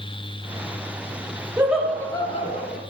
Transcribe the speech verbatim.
(no speech)